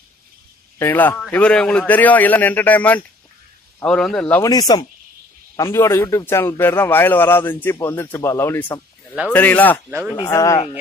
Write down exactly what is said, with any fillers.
சரிங்களா? இவர் உங்களுக்கு தெரியும் இளன் என்டர்டைன்மெண்ட். அவர் வந்து லவனிசம் தம்பியோட யூடியூப் சேனல் பேர் தான் வாயில வராது இருந்துச்சு, இப்போ வந்துருச்சுப்பா லவனிசம். சரிங்களா?